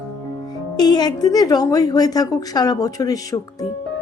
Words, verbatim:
এই একদিনের রঙই হয়ে থাকুক সারা বছরের শক্তি।